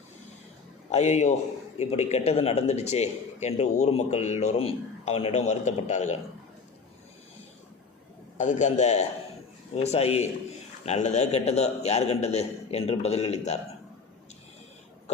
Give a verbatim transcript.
ஐயோ, இப்படி கெட்டது நடந்துடுச்சே என்று ஊர் மக்கள் எல்லோரும் அவனிடம் வருத்தப்பட்டார்கள். அதுக்கு அந்த விவசாயி, நல்லதோ கெட்டதோ யார் கண்டது என்று பதிலளித்தார்.